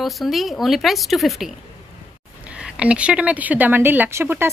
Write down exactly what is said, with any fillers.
వస్తుంది. Only price two fifty. And next item అయితే చూద్దామండి. లక్ష బుట్ట